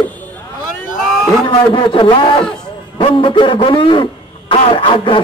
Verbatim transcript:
বিনিময় দিয়েছে লাশ, বন্দুকের গুলি আর আগ্রাসন।